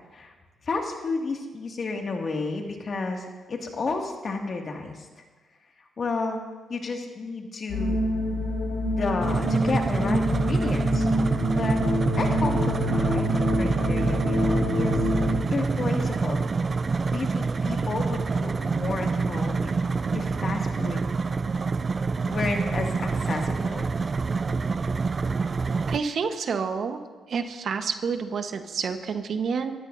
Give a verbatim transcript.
Fast food is easier in a way because it's all standardized. Well, you just need to the to get the right ingredients. But at home cooking, right there with you, is irreplaceable. Do you think people would cook more at home if fast food weren't as accessible? I think so. If fast food wasn't so convenient,